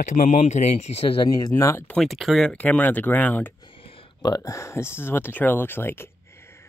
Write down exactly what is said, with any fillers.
to my mom today, and she says I need to not point the camera at the ground, but this is what the trail looks like.